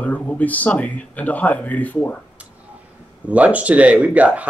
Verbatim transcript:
Will be sunny and a high of eighty-four. Lunch today, we've got high